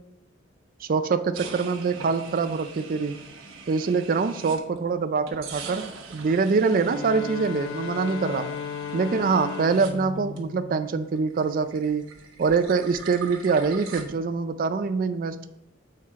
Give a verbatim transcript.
शौक शौक के चक्कर में देख हालत खराब हो रखी तेरी। तो इसलिए कह रहा हूँ शौक को थोड़ा दबा के रखा कर। धीरे धीरे लेना सारी चीजें ले, मैं मना नहीं कर रहा, लेकिन हाँ पहले अपने आप को मतलब टेंशन फ्री, कर्जा फ्री और एक स्टेबिलिटी आ रहेगी, फिर जो जो मैं बता रहा हूँ इनमें इन्वेस्ट